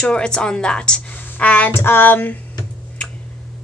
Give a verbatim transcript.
sure it's on that. And um,